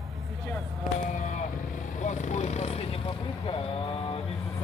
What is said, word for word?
Сейчас э, у вас будет последняя попытка. Э,